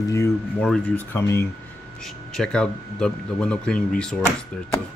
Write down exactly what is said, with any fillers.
Review, more reviews coming. Check out the, the window cleaning resource. There's